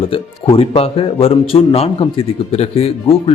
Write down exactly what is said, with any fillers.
குறிப்பாக வரும் ஜூன் நான்காம் தேதிக்கு பிறகு கூகுள்